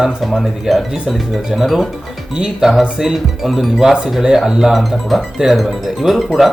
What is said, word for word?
ಕಿಸಾನ್ ಸಮ್ಮಾನ್ ನಿಧಿಗೆ ಅರ್ಜಿ ಸಲ್ಲಿಸಿದ ಜನರು ಈ ತಹಸೀಲ್ ಒಂದು ನಿವಾಸಿಗಳೇ ಅಲ್ಲ ಅಂತ ಕೂಡ ತಿಳಿದು ಬಂದಿದೆ. ಇವರು ಕೂಡ